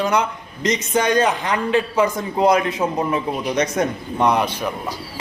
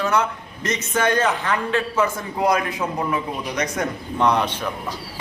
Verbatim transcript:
Big সাইজে hundred percent quality সম্পন্ন কবুতর দেখছেন মাশাআল্লাহ।